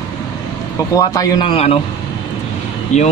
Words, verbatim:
kukuha tayo ng ano, yung